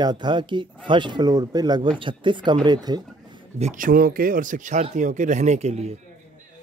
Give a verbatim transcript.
क्या था कि फर्स्ट फ्लोर पे लगभग छत्तीस कमरे थे भिक्षुओं के और शिक्षार्थियों के रहने के लिए।